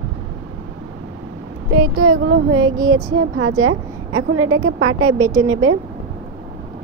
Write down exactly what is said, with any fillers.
তো এই তো এগুলো হয়ে গিয়েছে ভাজা, এখন এটাকে পাটায় বেটে নেবে।